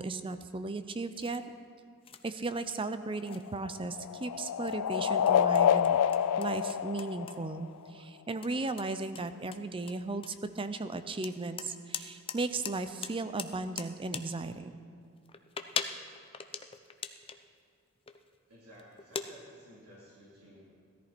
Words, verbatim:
is not fully achieved yet, I feel like celebrating the process keeps motivation alive and life meaningful. And realizing that every day holds potential achievements makes life feel abundant and exciting.